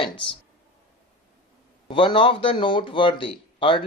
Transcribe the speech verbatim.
One of the noteworthy early